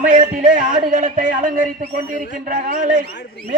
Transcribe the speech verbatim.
சமயத்திலே ஆடுகளத்தை அலங்கரித்துக் கொண்டிருக்கின்ற காலை